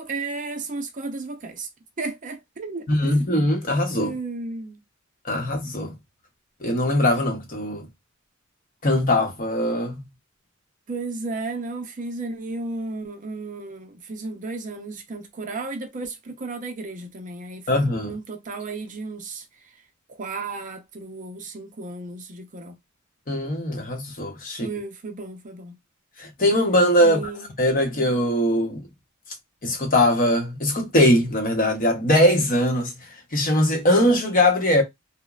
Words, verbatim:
é, são as cordas vocais. Uhum, arrasou. Hum. Arrasou. Eu não lembrava, não, que tu cantava. Pois é, não, fiz ali um, um- fiz um- dois anos de canto coral e depois fui pro coral da igreja também. Aí foi um Aham. total aí de uns quatro ou cinco anos de coral. Hum, arrasou. Chique. Foi, foi bom, foi bom. Tem uma banda E brasileira que eu escutava, escutei, na verdade, há dez anos, que chama-se Anjo Gabriel.